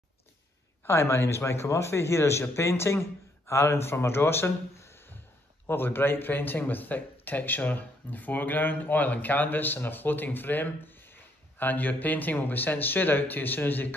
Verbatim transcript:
Hi, my name is Michael Murphy. Here is your painting, Aaron from Ardrossan. Lovely bright painting with thick texture in the foreground, oil and canvas and a floating frame. And your painting will be sent straight out to you as soon as you